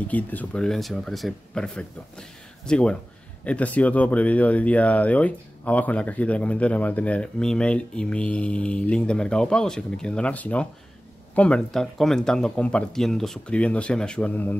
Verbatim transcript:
Mi kit de supervivencia me parece perfecto. Así que bueno, este ha sido todo por el video del día de hoy. Abajo en la cajita de comentarios van a tener mi email y mi link de Mercado Pago, si es que me quieren donar. Si no, comentando, compartiendo, suscribiéndose, me ayudan un montón.